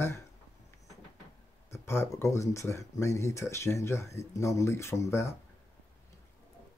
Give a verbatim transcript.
The pipe that goes into the main heat exchanger, it normally leaks from there.